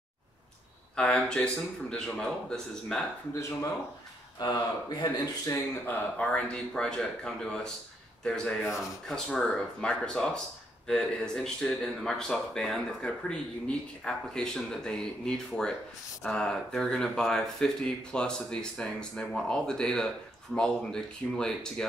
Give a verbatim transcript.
Hi, I'm Jason from Digital Metal. This is Matt from Digital Metal. Uh, we had an interesting uh, R and D project come to us. There's a um, customer of Microsoft's that is interested in the Microsoft band. They've got a pretty unique application that they need for it. Uh, they're going to buy fifty plus of these things, and they want all the data from all of them to accumulate together.